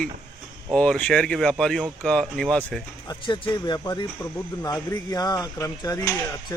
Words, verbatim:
और शहर के व्यापारियों का निवास है। अच्छे अच्छे व्यापारी प्रबुद्ध नागरिक यहाँ कर्मचारी अच्छे